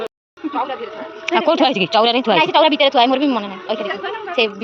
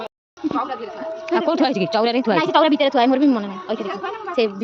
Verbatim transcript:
କୋଉଠୁ ଆଇଛି କି ଚଉରାରେ ଥୁଆ ହେଇଛି ଚଉରା ଭିତରେ ଥୁଆ ମୋର ବି ମନେ ନାହିଁ।